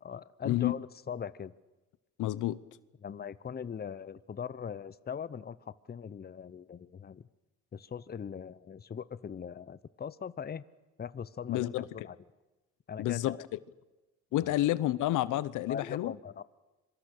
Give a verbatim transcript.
آه، قد عقلة اهم. الصابع كده. مضبوط. لما يكون ال- الخضار استوى بنقوم حاطين ال- ال- الصوص ال- السجق في ال- في الطاسة، فايه فياخد الصدمة اللي انت بالضبط بتقول كده. عليها. انا كده بالضبط تمام. كده. وتقلّبهم بقى مع بعض تقليبة حلوة. واقلبهم.